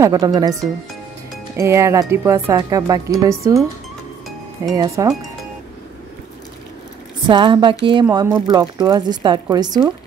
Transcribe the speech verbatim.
স্বাগতম জনাইছো এয়া ৰাতিপুৱা চাহ কাপ বাকি লৈছো এয়া চাওক চাহ বাকি মই মোৰ ব্লগটো আজি ষ্টাৰ্ট কৰিছো